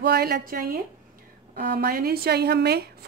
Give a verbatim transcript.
oil चाहिए, mayonnaise चाहिए हमें